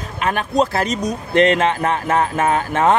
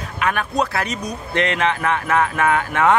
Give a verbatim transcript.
anakuwa karibu eh, na, na, na, na, na